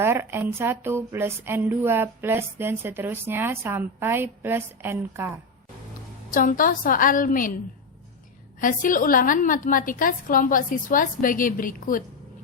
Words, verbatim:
N satu plus N dua plus dan seterusnya sampai plus N K. Contoh soal min. Hasil ulangan matematika sekelompok siswa sebagai berikut.